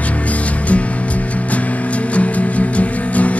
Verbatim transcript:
(no speech)